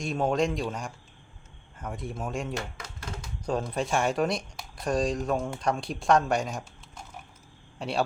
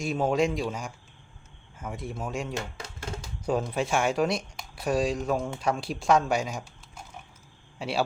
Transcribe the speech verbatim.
ทีโมเล่นอยู่นะครับหาวิธีโมเล่นอยู่ส่วนไฟฉายตัวนี้เคยลงทำคลิปสั้นไปนะครับอันนี้เอา